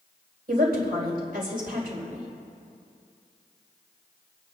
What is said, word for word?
He looked upon it as his patrimony.